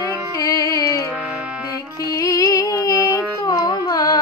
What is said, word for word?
দেখে দেখি